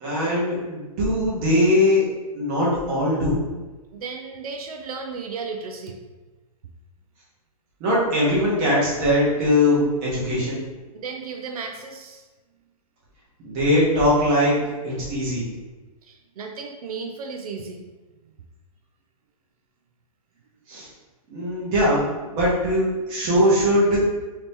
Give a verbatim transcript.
And do they not all do? Then they should learn media literacy. Not everyone gets that uh, education. Then give them access. They talk like it's easy. Nothing meaningful is easy. Mm, yeah, but uh, show should